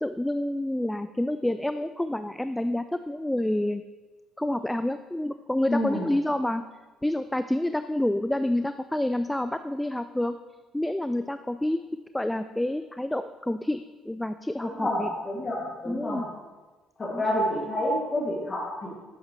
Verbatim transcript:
Tự dưng là kiếm được tiền, em cũng không phải là em đánh giá thấp những người không học đại học nhá, có người ta có những lý Ừm. do mà, ví dụ tài chính người ta không đủ, gia đình người ta khó khăn thì làm sao mà bắt người đi học được, miễn là người ta có cái, gọi là, cái thái độ cầu thị và chịu học Đúng hỏi. rồi, đúng rồi, đúng Đúng rồi. rồi. Thật ra thì chị thấy cái việc học thì